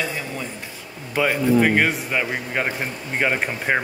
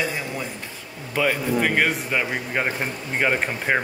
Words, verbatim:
let him win. But the mm. thing is that we, we gotta con we gotta compare